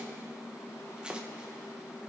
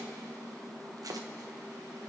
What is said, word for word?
(no speech)